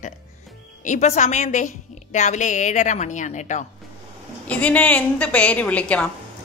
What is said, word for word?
ഇപ്പം സമയം ദേ രാവിലെ ഏഴര മണിയാണ് കേട്ടോ. ഇതിനെ എന്ത് പേര് വിളിക്കണം?